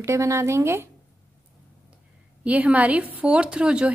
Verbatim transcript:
उल्टे बना देंगे। ये हमारी फोर्थ रो जो